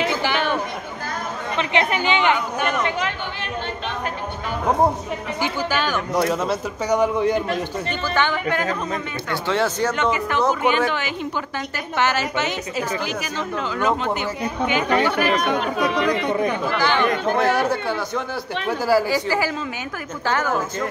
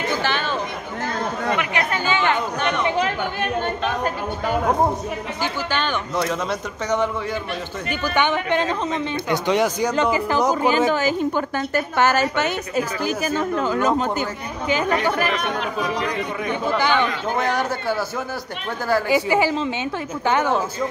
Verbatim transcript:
Diputado. ¿Por qué se niega? ¿Se pegó al gobierno entonces, diputado? ¿Cómo? Diputado. No, yo no me estoy pegado al gobierno, yo estoy... Diputado, espérenos un momento. Estoy haciendo lo que está ocurriendo es importante para el país. Explíquenos lo, los motivos. ¿Qué es lo correcto? Diputado. Yo voy a dar declaraciones después de la elección. Este es el momento, diputado.